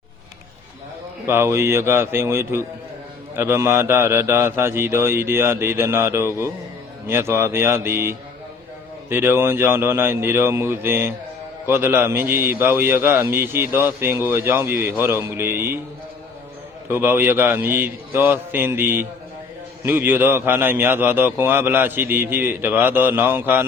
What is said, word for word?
ပါဝေယကသင်္ဝေထုအပမတရတသရှိသောဣတရားဒေသနာတို့ကိုမြတ်စွာဘုရားသည်သေတဝန်ကြောင့်တော်၌နေတော်မူစဉ်ကောသလမင်းကြီးပါဝေယကအမည်ရှိသောသင်ကိုအကြောင်းပြုဟောတော်မူလေ၏ထိုပါဝေယကအမည်သောသင်သည်နုပြသောအခါ၌များစွာသောခွန်အားဗလရှိသည်ဖြစ်တပါးသောနောင်အခါ